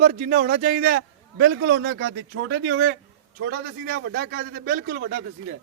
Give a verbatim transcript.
पर जिन्ना होना चाहिए बिल्कुल उन्ना कद छोटे दी होवे छोटा दसीदा वड्डा कद ते बिल्कुल वड्डा दसीदा